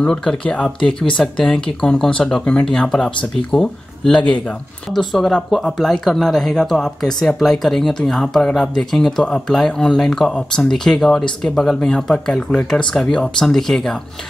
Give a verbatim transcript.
Download करके आप देख भी सकते हैं कि कौन कौन सा डॉक्यूमेंट यहाँ पर आप सभी को लगेगा। दोस्तों अगर आपको अप्लाई करना रहेगा तो आप कैसे अप्लाई करेंगे, तो यहाँ पर अगर आप देखेंगे तो अप्लाई ऑनलाइन का ऑप्शन दिखेगा और इसके बगल में यहाँ पर कैलकुलेटर्स का भी ऑप्शन दिखेगा।